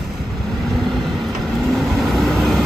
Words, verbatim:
(no speech)